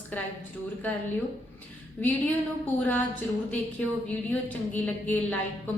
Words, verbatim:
Subscribe ਜ਼ਰੂਰ ਕਰ ਲਿਓ। ਵੀਡੀਓ ਨੂੰ ਪੂਰਾ ਜ਼ਰੂਰ ਦੇਖਿਓ। ਵੀਡੀਓ ਚੰਗੀ ਲੱਗੇ ਲਾਈਕ